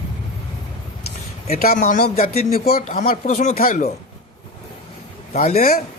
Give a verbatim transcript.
এটা মানব জাতির নিকট আমার প্রশ্ন থাকলো, তাহলে